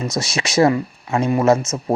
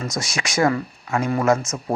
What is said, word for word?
मुलांचं शिक्षण आणि मुलांचं